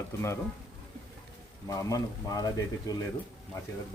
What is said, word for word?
మా అమ్మను మా ఆరాధ్య అయితే చూడలేదు, మా చెల్లెలు